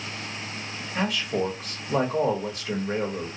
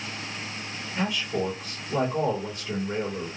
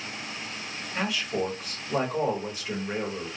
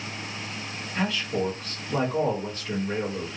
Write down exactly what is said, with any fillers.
Ash Forks, like all Western railroad